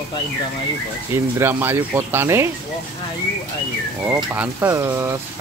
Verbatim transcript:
Kota Indramayu, Bos. Indramayu kotane wong ayu-ayu. Oh, pantes.